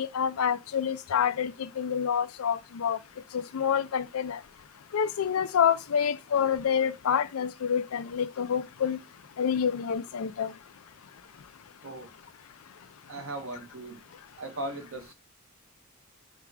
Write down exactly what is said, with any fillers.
I've actually started keeping a lost socks box. It's a small container where single socks wait for their partners to return, like a hopeful reunion center. Oh, I have one too. I call it the